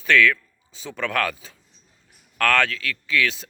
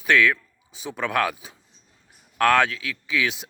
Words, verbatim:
नमस्ते, सुप्रभात। आज इक्कीस